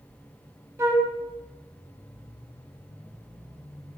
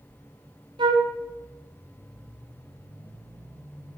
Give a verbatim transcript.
(no speech)